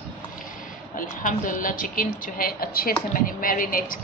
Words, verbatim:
अल्हम्दुलिल्लाह चिकन जो है अच्छे से मैंने मैरिनेट